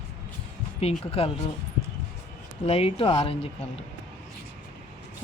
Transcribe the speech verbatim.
Pink colour, light orange colour.